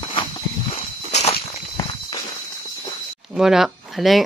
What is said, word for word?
Voilà, Alain